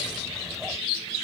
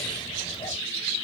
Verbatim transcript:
(no speech)